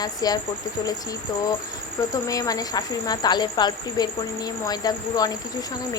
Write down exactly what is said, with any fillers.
Share করতে চলেছি। তো প্রথমে মানে শাশুড়ি মা তালের পাল্পটি বের করে নিয়ে ময়দা গুঁড়ো অনেক কিছুর সঙ্গে